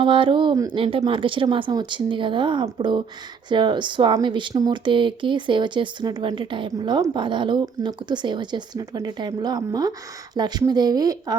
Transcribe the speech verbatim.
వారు అంటే మార్గశిర మాసం వచ్చింది కదా, అప్పుడు స్వామి విష్ణుమూర్తికి సేవ చేస్తున్నటువంటి టైంలో, పాదాలు నొక్కుతూ సేవ చేస్తున్నటువంటి టైంలో అమ్మ లక్ష్మీదేవి